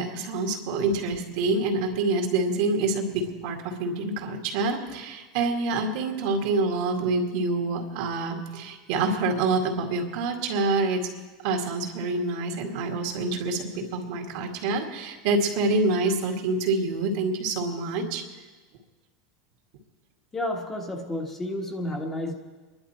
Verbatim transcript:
That sounds quite interesting, and I think yes, dancing is a big part of Indian culture. And yeah, I think talking a lot with you, uh, yeah, I've heard a lot about your culture. It uh, sounds very nice, and I also introduced a bit of my culture. That's very nice talking to you. Thank you so much. Yeah, of course, of course. See you soon. Have a nice